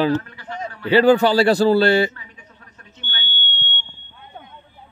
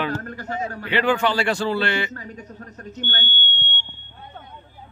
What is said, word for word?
head पर फाल देगा सुन ले